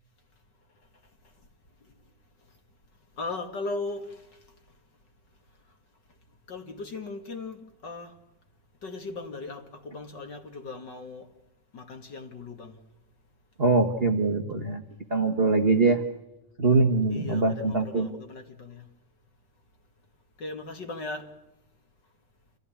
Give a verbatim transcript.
Uh, kalau kalau gitu sih mungkin uh, itu aja sih Bang dari aku Bang, soalnya aku juga mau makan siang dulu Bang. Oh, oke, boleh boleh. Kita ngobrol lagi aja ya. Seru nih iya, ngebahas tentang film. Lagi Bang ya. Oke, makasih Bang ya.